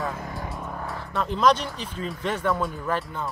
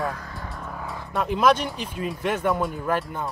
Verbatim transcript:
Now imagine if you invest that money right now